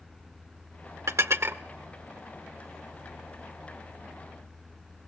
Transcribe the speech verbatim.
(no speech)